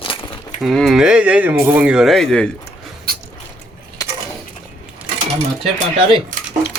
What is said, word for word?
হুম এই যে এই যে মুখভঙ্গি করে এই যে এই যে মাছের কাঁটা রে